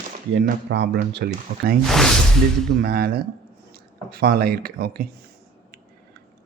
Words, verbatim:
என்ன ப்ராப்ளம்னு சொல்லி. ஓகே, நைன்டி பர்சன்டேஜுக்கு மேலே ஃபால் ஆகிருக்கு. ஓகே,